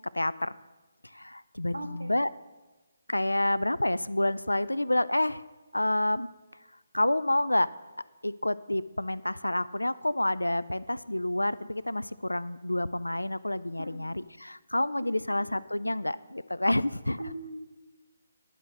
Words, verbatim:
ke teater. Tiba-tiba okay. kayak berapa ya, sebulan setelah itu dia bilang, eh um, kamu mau gak ikut di pementasan aku nih, aku mau ada pentas di luar tapi kita masih kurang dua pemain, aku lagi nyari-nyari, kamu mau jadi salah satunya gak gitu kan.